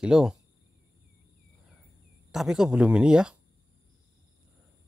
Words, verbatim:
kilo. Tapi kok belum ini ya?